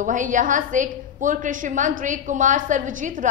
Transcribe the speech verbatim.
वहीं यहां से पूर्व कृषि मंत्री कुमार सर्वजीत